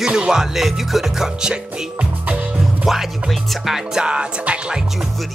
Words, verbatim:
You knew I lived, you could've come check me. Why you wait till I die to act like you really